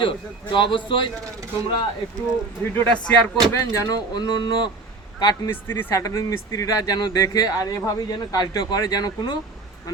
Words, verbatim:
তো অবশ্যই তোমরা একটু ভিডিওটা শেয়ার করবেন যেন অন্য অন্য কাঠ মিস্ত্রি, শাটারিং মিস্ত্রিরা যেন দেখে আর এভাবেই যেন কাজটা করে, যেন কোনো